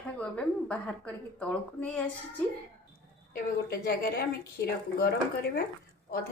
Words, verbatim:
ଏବେ ମୁଁ ବାହାର କରିକି ତଳକୁ ନେଇ ଆସିଛି। ଏବେ ଗୋଟେ ଜାଗାରେ ଆମେ କ୍ଷୀରକୁ ଗରମ କରିବା। ଅଧା